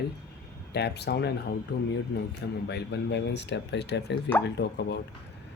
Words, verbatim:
Tap sound and how to mute Nokia mobile. One by one, step by step, as we will talk about.